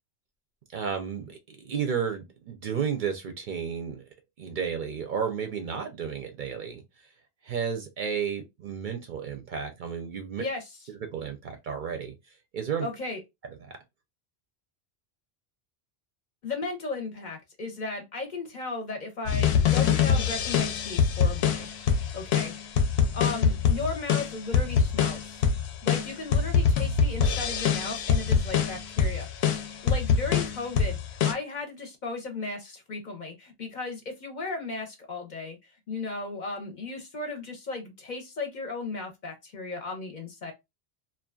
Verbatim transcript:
Um, e either doing this routine e daily or maybe not doing it daily has a mental impact. I mean, you've mentioned Yes. physical impact already. Is there a Okay. side of that? The mental impact is that I can tell that if I don't feel like brushing my teeth for a bit, okay, um, your mouth literally smells. Like, you can literally taste the inside of your mouth, and it is like bacteria. Like, during COVID, I had to dispose of masks frequently because if you wear a mask all day, you know, um, you sort of just, like, taste like your own mouth bacteria on the inside.